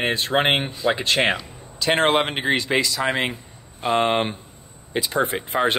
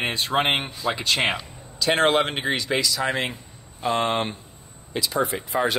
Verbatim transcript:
It's running like a champ. ten or eleven degrees base timing. Um, it's perfect. Fires up.